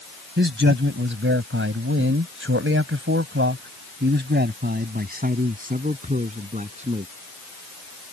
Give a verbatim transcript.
His judgment was verified when, shortly after four o'clock, he was gratified by sighting several pillars of black smoke.